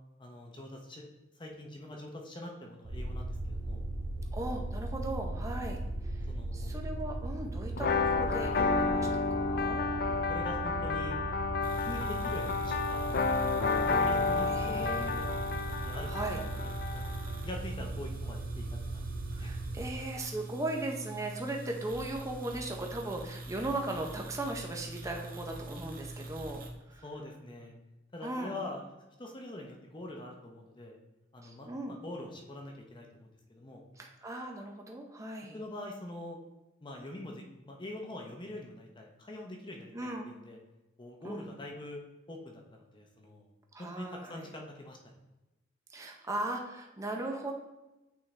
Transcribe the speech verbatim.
あの、上達し最近自分が上達したなって思うのが英語なんですけども、おお、なるほど、はい。その、それは、うん、どういった方法で言われましたか？これが本当に普通にできるようになってしまったなっていうことへえ、があるんですよ。はい。気が付いたらこういうとこまで来ていたって感じです。えー、すごいですね。それってどういう方法でしょうか？多分世の中のたくさんの人が知りたい方法だと思うんですけど。そうですね。ただこれうん、は、人それぞれによってゴールがあると思うので、あの、ままあ、うん。ゴールを絞らなきゃいけないと思うんですけども、ああ、なるほど、はい。僕の場合、その、まあ、読みもでまあ、英語の方が読めるようにもなりたい、会話もできるようになりたいってうん、いうので、こうゴールがうん。だいぶオープンだったので、その、ほんとにたくさん時はい。間かけましたね。ああ、なるほ